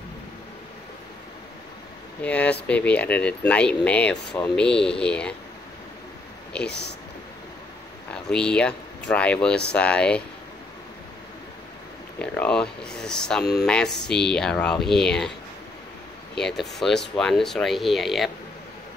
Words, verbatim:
Yes, baby, a nightmare for me here is a rear driver side. You know, there's some messy around here. Here, the first one is right here. Yep.